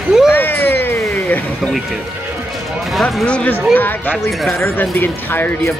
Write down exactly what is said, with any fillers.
Hey! The weekend. That move is actually better than the entirety of